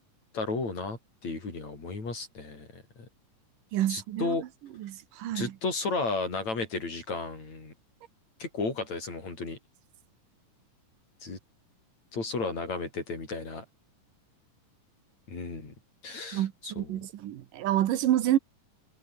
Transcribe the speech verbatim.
だろうなっていうふうには思いますね。いや、ずっそれはと、そうですよ。はい。ずっと空眺めてる時間、結構多かったですもん、本当に。ずっと空眺めててみたいな。うん。まあ、そうでそう。すよね。いや、私も全